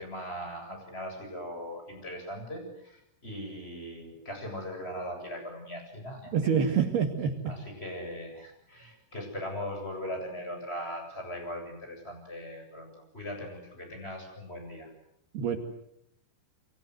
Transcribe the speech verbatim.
tema al final ha sido interesante y casi hemos desgranado aquí la economía china. Sí. Así que, que esperamos volver a tener otra charla igual de interesante pronto. Cuídate mucho, que tengas un buen día. Bueno.